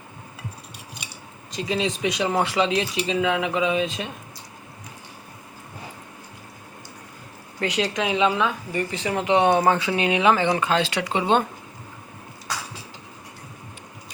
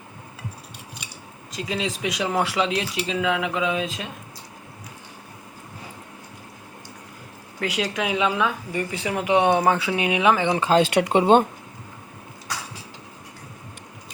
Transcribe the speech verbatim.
চিকেনে স্পেশাল মশলা দিয়ে চিকেন রান্না করা হয়েছে। বেশি একটা নিলাম না, দুই পিসের মতো মাংস নিয়ে নিলাম। এখন খাওয়া স্টার্ট করব।